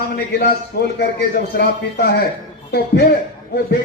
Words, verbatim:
सामने गिलास खोल करके जब शराब पीता है तो फिर वो